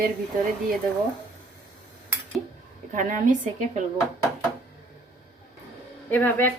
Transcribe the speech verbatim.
এর ভিতরে দিয়ে দেব, এখানে আমি সেকে ফেলবো। এভাবে